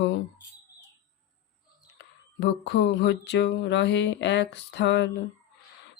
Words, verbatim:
ভক্ষ্য ভোজ্য রহে এক স্থল,